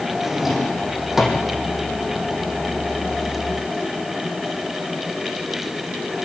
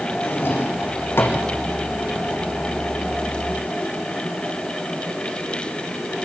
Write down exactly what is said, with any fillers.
(no speech)